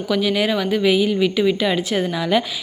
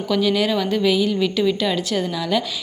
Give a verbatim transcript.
கொஞ்ச நேரம் வந்து வெயில் விட்டு விட்டு அடித்ததுனால